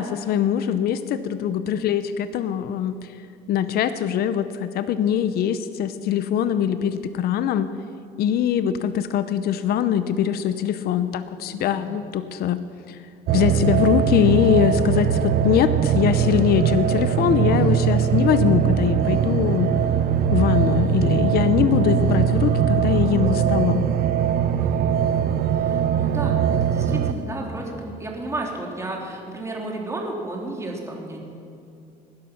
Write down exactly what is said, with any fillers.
со своим мужем вместе друг друга привлечь к этому, начать уже вот хотя бы не есть с телефоном или перед экраном. И вот как ты сказала, ты идешь в ванну, и ты берешь свой телефон. Так вот себя, ну, тут взять себя в руки и сказать, вот нет, я сильнее, чем телефон, я его сейчас не возьму, когда я пойду в ванну. Или я не буду его брать в руки, когда я ем за столом. Да, действительно, да, вроде как. Я понимаю, что вот я, например, мой ребенок, он не ест там